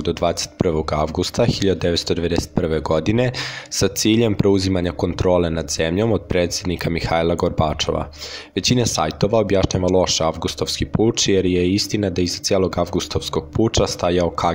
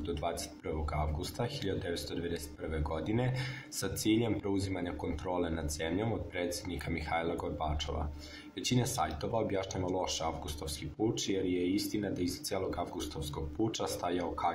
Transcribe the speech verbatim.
do dvadeset prvog avgusta hiljadu devetsto devedeset prve. godine sa ciljem preuzimanja kontrole nad zemljom od predsjednika Mihajla Gorbačova. Većina sajtova objašnjava loš avgustovski puč jer je istina da iza cijelog avgustovskog puča stajao K